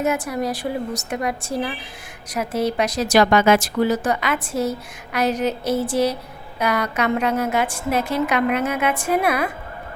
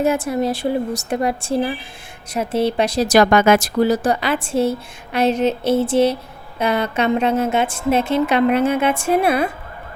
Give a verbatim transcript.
গাছ আমি আসলে বুঝতে পারছি না। সাথে এই পাশে জবা গাছগুলো তো আছেই। আর এই যে কামরাঙা গাছ, দেখেন কামরাঙা গাছে না